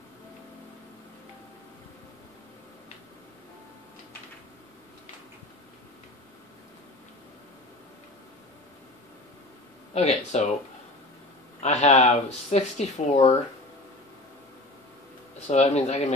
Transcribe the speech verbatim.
Okay, so I have sixty-four, so that means I can make